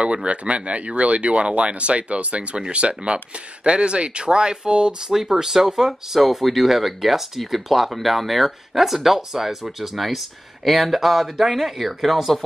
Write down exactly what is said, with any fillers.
I wouldn't recommend that. You really do want to line of sight those things when you're setting them up. That is a tri-fold sleeper sofa, so if we do have a guest, you could plop them down there. And that's adult size, which is nice. And uh, the dinette here can also